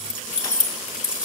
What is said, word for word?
(no speech)